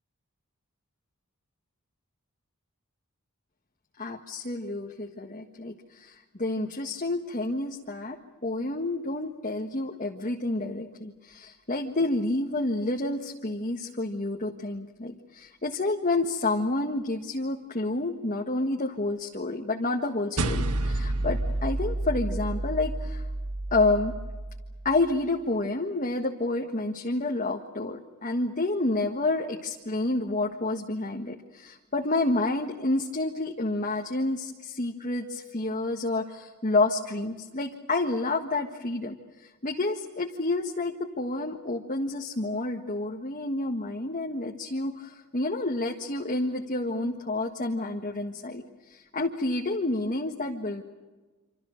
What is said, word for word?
Absolutely correct. Like the interesting thing is that poem don't tell you everything directly. Like they leave a little space for you to think. Like it's like when someone gives you a clue, not only the whole story, but not the whole story. But I think, for example, like um, I read a poem where the poet mentioned a locked door and they never explained what was behind it. But my mind instantly imagines secrets, fears, or lost dreams. Like, I love that freedom because it feels like the poem opens a small doorway in your mind and lets you, you know, lets you in with your own thoughts and wander inside. And creating meanings that will